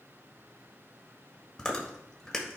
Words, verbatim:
(no speech)